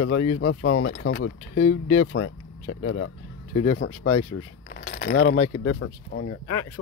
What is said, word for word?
Because I use my phone, that comes with two different, check that out, two different spacers. And that'll make a difference on your actual